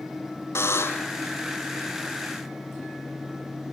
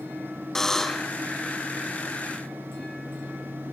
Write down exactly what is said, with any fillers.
(no speech)